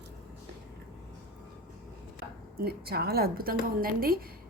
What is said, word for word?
చాలా అద్భుతంగా ఉందండి.